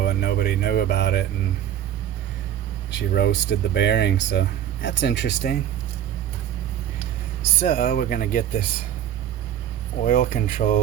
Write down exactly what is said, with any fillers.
and nobody knew about it, and she roasted the bearing, so that's interesting. So we're gonna get this oil control